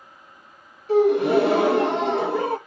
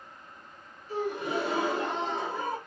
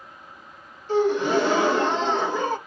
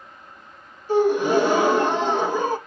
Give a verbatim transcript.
(no speech)